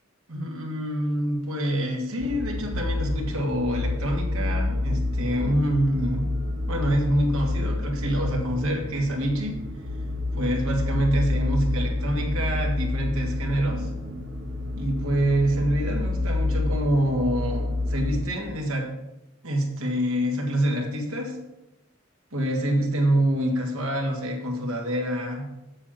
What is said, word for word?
Mm, pues sí, de hecho también escucho electrónica. Este, un- bueno, es muy conocido, creo que sí lo vas a conocer, que es Avicii. Pues básicamente hace música electrónica, diferentes géneros. Y pues en realidad me gusta mucho cómo se visten esa, este, esa clase de artistas. Pues se visten muy casual, no sé, con sudadera,